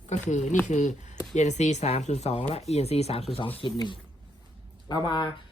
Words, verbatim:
ก็คือนี่คือ อี เอ็น ซี สามศูนย์สองและ อี เอ็น ซี สามศูนย์สอง หนึ่งเรามา